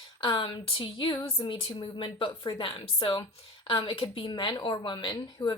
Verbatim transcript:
um, to use the Me Too movement, but for them. So um, it could be men or women who have